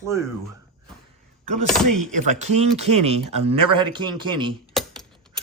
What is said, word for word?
Blue. Gonna see if a King Kenny, I've never had a King Kenny,